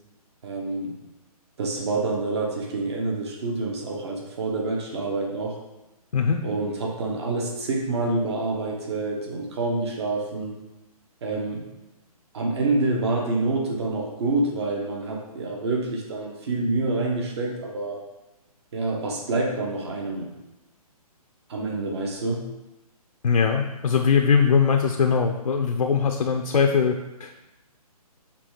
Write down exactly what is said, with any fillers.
Ähm, das war dann relativ gegen Ende des Studiums auch, also vor der Bachelorarbeit noch. Mhm. Und habe dann alles zigmal überarbeitet und kaum geschlafen. Ähm, am Ende war die Note dann auch gut, weil man hat ja wirklich dann viel Mühe reingesteckt, aber ja, was bleibt dann noch einem am Ende, weißt du? Ja, also wie wie wie meinst du das genau? Wa warum hast du dann Zweifel?